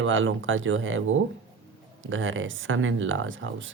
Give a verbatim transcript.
वालों का जो है वो घर है, सन इन लॉज हाउस।